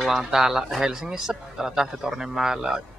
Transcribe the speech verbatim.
Ollaan täällä Helsingissä, täällä Tähtitorninmäellä.